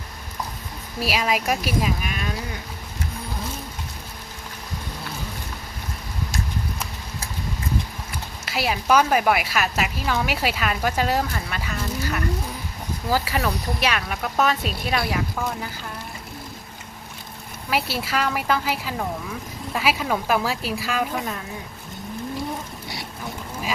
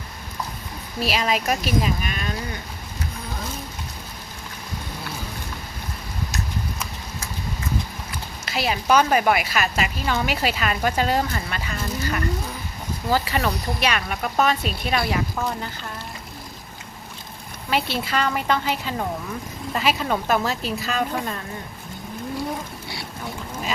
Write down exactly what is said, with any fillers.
มีอะไรก็กินอย่างนั้นขยันป้อนบ่อยๆค่ะจากที่น้องไม่เคยทานก็จะเริ่มหันมาทานค่ะงดขนมทุกอย่างแล้วก็ป้อนสิ่งที่เราอยากป้อนนะคะไม่กินข้าวไม่ต้องให้ขนมจะให้ขนมต่อเมื่อกินข้าวเท่านั้น